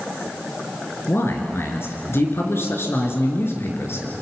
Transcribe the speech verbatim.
Why, I asked, do you publish such lies in your newspapers?